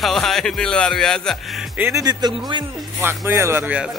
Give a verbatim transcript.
Wah, ini luar biasa. Ini ditungguin waktunya luar biasa.